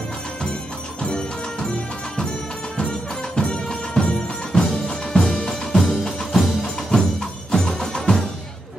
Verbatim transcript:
(no speech)